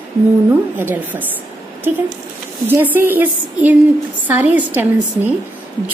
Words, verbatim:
Mono एडेल्फस। ठीक है, जैसे इस इन सारे स्टेमन्स ने